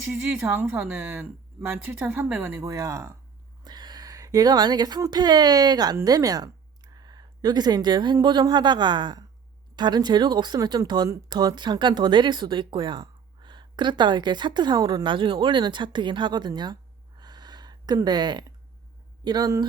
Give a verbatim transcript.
지지 저항선은 만 칠천삼백 원이고요. 얘가 만약에 상패가 안 되면 여기서 이제 횡보 좀 하다가 다른 재료가 없으면 좀 더, 더 잠깐 더 내릴 수도 있고요. 그랬다가 이렇게 차트상으로 나중에 올리는 차트긴 하거든요. 근데 이런